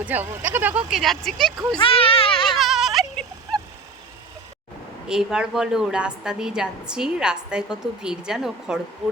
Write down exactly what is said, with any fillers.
যাবো। দেখো দেখো কে যাচ্ছে, কি খুশি। এবার বলো রাস্তা দিয়ে যাচ্ছি, রাস্তায় কত ভিড় জানো, খড়গপুর